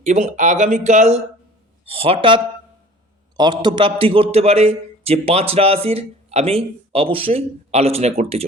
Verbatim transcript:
এবং আগামীকাল হঠাৎ অর্থপ্রাপ্তি করতে পারে যে পাঁচ রাশির আমি অবশ্যই আলোচনা করতে চাই।